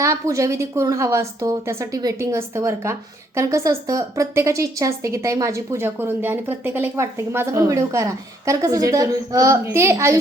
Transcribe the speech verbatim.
हा पूजाविधी करून हवा असतो, त्यासाठी वेटिंग असतं बरं का. कारण कसं असतं, प्रत्येकाची इच्छा असते की ताई माझी पूजा करून द्या, आणि प्रत्येकाला एक वाटतं की माझा पण व्हिडिओ करा. कारण कसं असतं ते आयुष्य